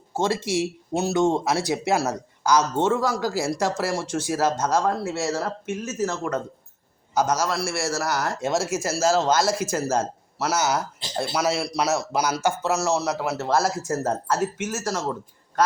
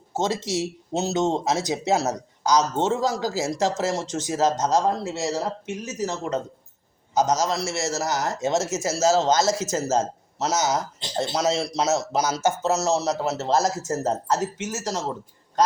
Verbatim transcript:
కొరికి ఉండు అని చెప్పి అన్నది. ఆ గోరువంకకు ఎంత ప్రేమ చూసిరా. భగవన్ నివేదన పిల్లి తినకూడదు. ఆ భగవన్ నివేదన ఎవరికి చెందాలో వాళ్ళకి చెందాలి. మన మన మన మన అంతఃపురంలో ఉన్నటువంటి వాళ్ళకి చెందాలి. అది పిల్లి తినకూడదు.